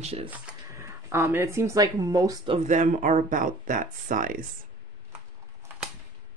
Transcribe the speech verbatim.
inches. Um, and it seems like most of them are about that size.